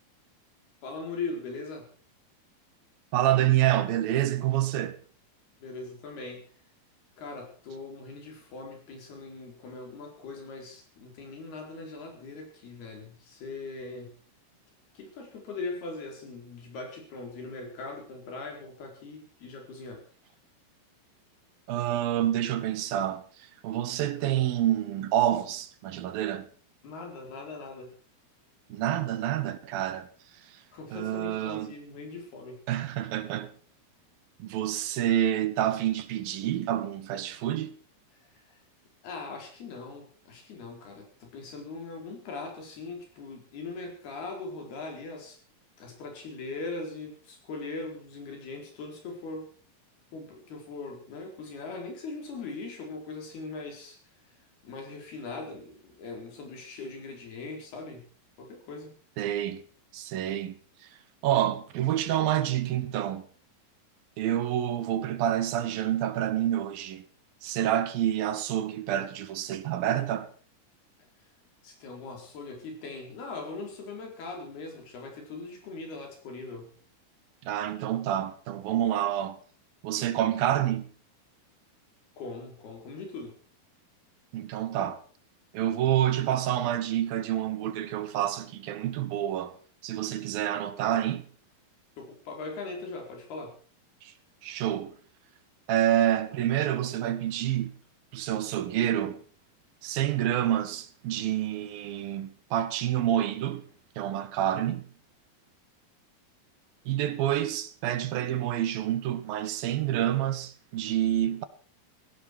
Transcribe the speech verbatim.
Fala Murilo, beleza? Fala, Daniel, beleza? E com você? Beleza também. Cara, tô morrendo de fome, pensando em comer alguma coisa, mas não tem nem nada na geladeira aqui, velho. Você. O que que tu acha que eu poderia fazer, assim, de bate-pronto? Ir no mercado, comprar e voltar aqui e já cozinhar? Ahn, deixa eu pensar. Você tem ovos na geladeira? Nada, nada, nada. Nada, nada, cara. Completamente Ahn, vazio, morrendo de fome. você tá a fim de pedir algum fast food? Ah, acho que não. Acho que não, cara. Tô pensando em algum prato, assim, tipo, ir no mercado, rodar ali as, as prateleiras e escolher os ingredientes todos que eu for que eu for, né, cozinhar, nem que seja um sanduíche, alguma coisa assim mais, mais refinada, é, um sanduíche cheio de ingredientes, sabe? Qualquer coisa. Sei, sei. Ó, eu vou te dar uma dica então. Eu vou preparar essa janta pra mim hoje. Será que a açougue perto de você tá aberta? Se tem algum açougue aqui, tem. Não, eu vou no supermercado mesmo, que já vai ter tudo de comida lá disponível. Ah, então tá. Então vamos lá, ó. Você come carne? Como, como, como de tudo. Então tá. Eu vou te passar uma dica de um hambúrguer que eu faço aqui que é muito boa. Se você quiser anotar, hein? Tô com papel e caneta já, pode falar. Show. É, primeiro você vai pedir pro seu açougueiro cem gramas de patinho moído, que é uma carne. E depois pede para ele moer junto mais cem gramas de